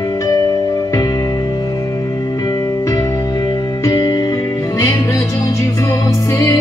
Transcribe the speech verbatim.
Lembra de onde você